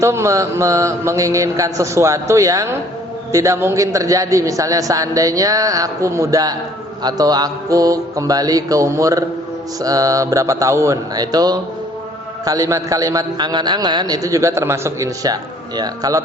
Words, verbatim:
itu me, me, menginginkan sesuatu yang tidak mungkin terjadi. Misalnya seandainya aku muda atau aku kembali ke umur e, berapa tahun. Nah, itu kalimat-kalimat angan-angan itu juga termasuk insya. Ya, kalau